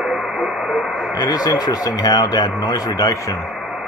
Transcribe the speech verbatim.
It is interesting how that noise reduction